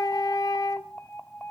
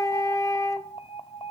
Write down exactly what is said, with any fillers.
(no speech)